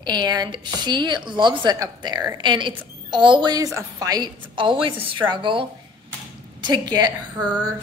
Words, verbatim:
and she loves it up there. And it's always a fight, it's always a struggle to get her